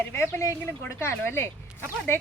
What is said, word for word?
കരിവേപ്പിലെങ്കിലും കൊടുക്കാമല്ലോ അല്ലേ? അപ്പോൾ